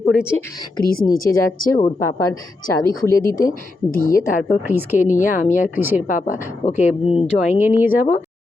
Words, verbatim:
পড়েছে। ক্রিস নিচে যাচ্ছে ওর পাপার চাবি খুলে দিতে, দিয়ে তারপর ক্রিসকে নিয়ে আমি আর ক্রিসের পাপা ওকে ড্রয়িংয়ে নিয়ে যাব।